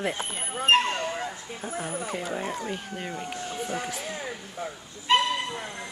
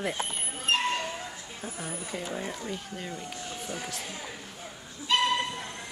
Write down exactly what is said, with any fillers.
It. Uh-oh, okay, why aren't we? There we go, focusing.